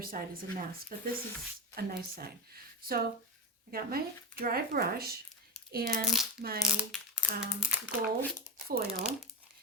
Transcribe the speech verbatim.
side is a mess, but this is a nice side. So I got my dry brush and my um, gold foil,